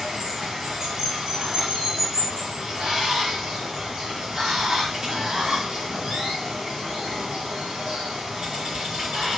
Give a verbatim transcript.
(no speech)